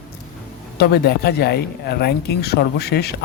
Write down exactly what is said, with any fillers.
তবে দেখা যায় র্যাঙ্কিং সর্বশেষ